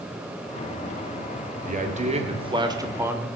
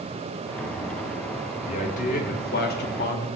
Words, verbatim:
The idea had flashed upon him